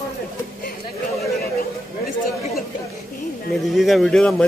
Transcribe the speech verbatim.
मैं दीदी का वीडियो का